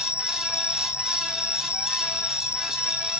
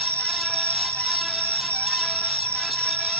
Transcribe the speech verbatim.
(no speech)